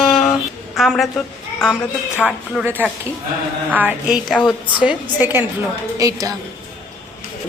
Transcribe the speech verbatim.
আমরা তো আমরা তো থার্ড ফ্লোরে থাকি, আর এইটা হচ্ছে সেকেন্ড ফ্লোর। এইটা